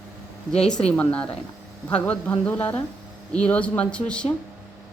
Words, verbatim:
జై శ్రీమన్నారాయణ. భగవద్బంధువులారా, ఈరోజు మంచి విషయం.